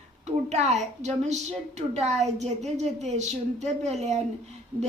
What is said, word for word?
টুটায় জমিষ্ঠের টুটায় যেতে যেতে শুনতে পেলেন